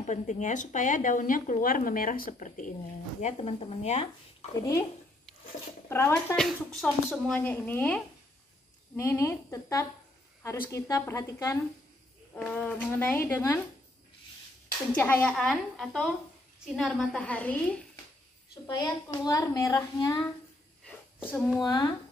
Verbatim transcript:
pentingnya supaya daunnya keluar memerah seperti ini ya teman-teman ya. Jadi perawatan suksom semuanya ini ini, ini tetap harus kita perhatikan e, mengenai dengan pencahayaan atau sinar matahari supaya keluar merahnya semua